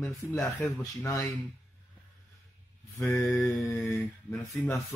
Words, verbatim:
מנסים להאחז בשיניים ומנסים לעשות